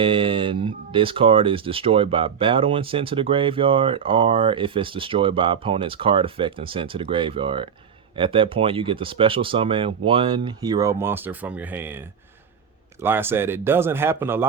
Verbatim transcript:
and this card is destroyed by battle and sent to the graveyard, or if it's destroyed by opponent's card effect and sent to the graveyard. At that point, you get to special summon one hero monster from your hand. Like I said, it doesn't happen a lot.